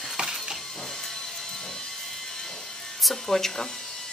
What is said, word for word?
цепочка.